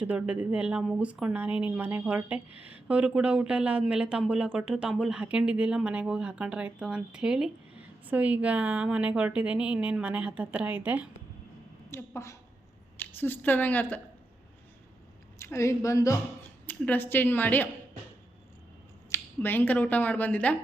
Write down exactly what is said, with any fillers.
ದೊಡ್ಡದಿದೆ ಎಲ್ಲ ಮುಗಿಸ್ಕೊಂಡು ನಾನೇ ನಿನ್ನ ಮನೆಗೆ ಹೊರಟೆ. ಅವರು ಕೂಡ ಊಟ ಎಲ್ಲ ಆದಮೇಲೆ ತಾಂಬೂಲ ಕೊಟ್ಟರು. ತಾಂಬೂಲ ಹಾಕೊಂಡಿದ್ದಿಲ್ಲ, ಮನೆಗೆ ಹೋಗಿ ಹಾಕೊಂಡ್ರಾಯ್ತು ಅಂಥೇಳಿ ಸೊ ಈಗ ಮನೆಗೆ ಹೊರಟಿದ್ದೀನಿ. ಇನ್ನೇನು ಮನೆ ಹತ್ತತ್ರ ಇದೆ. ಯಪ್ಪ ಸುಸ್ತಾದಂಗೆ ಆತ. ಈಗ ಬಂದು ಡ್ರೆಸ್ ಚೇಂಜ್ ಮಾಡಿ ಭಯಂಕರ ಊಟ ಮಾಡಿ ಬಂದಿದ್ದೆ.